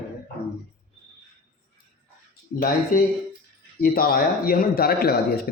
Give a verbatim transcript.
हाँ लाइन से ये तार आया, ये हमने डायरेक्ट लगा दिया इस पर।